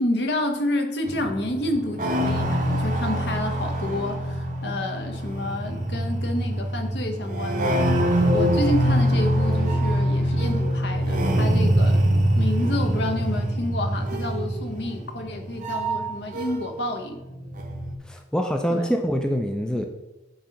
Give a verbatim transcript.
你知道，就是最这两年印度挺厉害，就是他们拍了好多，呃，什么跟跟那个犯罪相关的。我最近看的这一部就是也是印度拍的，它这个名字我不知道你有没有听过哈，它叫做宿命，或者也可以叫做什么因果报应。我好像对。见过这个名字。